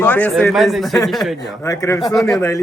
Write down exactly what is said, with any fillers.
Підписуйтесь на Кривцун і на